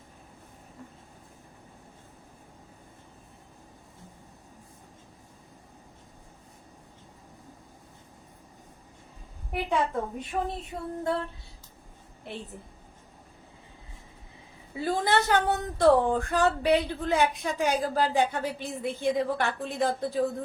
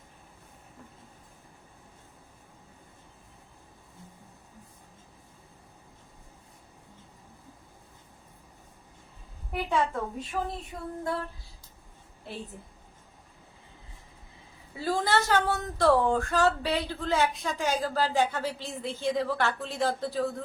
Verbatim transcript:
এটা তো ভীষণই সুন্দর। এই যে লুনা সামন্ত সব বেল্ট গুলো একসাথে একবার দেখাবে প্লিজ, দেখিয়ে দেবো। কাকুলি দত্ত চৌধুরী